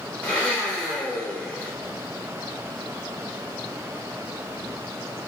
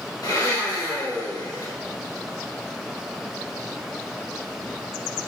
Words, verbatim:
(no speech)